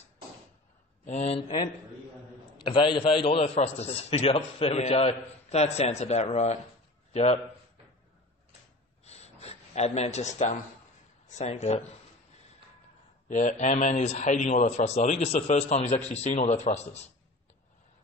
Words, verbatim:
And, and evade, evade auto thrusters. Yep, there yeah, we go. That sounds about right. Yep. Adman just um, saying yep. Yeah, Ant-Man is hating auto thrusters. I think this is the first time he's actually seen auto thrusters.